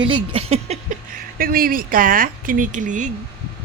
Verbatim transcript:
Kilig. Nagwiwi ka? Kinikilig?